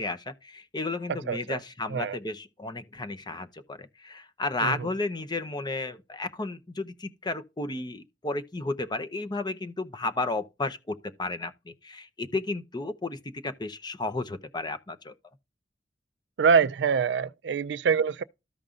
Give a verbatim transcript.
আসা। এগুলো কিন্তু আচ্ছা, আচ্ছা। মেজাজ হ্যাঁ। সামলাতে বেশ অনেকখানি সাহায্য করে। আর হুম, রাগ হুম। হলে নিজের মনে এখন যদি চিৎকার করি, পরে কি হতে পারে? এইভাবে কিন্তু ভাবার অভ্যাস করতে পারেন আপনি। এতে কিন্তু পরিস্থিতিটা বেশ সহজ হতে পারে আপনার জন্য। রাইট, হ্যাঁ। এই বিষয়গুলো স